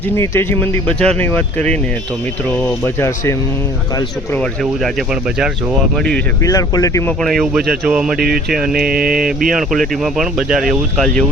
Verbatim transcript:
આજની તેજી મંદી બજારની વાત કરીને તો મિત્રો બજાર સેમ કાલ શુક્રવાર જેવું જ આજે પણ બજાર જોવા મળ્યું છે. પિલર ક્વોલિટીમાં પણ એવું બજાર જોવા મળી રહ્યું છે અને બિયારણ ક્વોલિટીમાં પણ બજાર એવું જ કાલ જેવું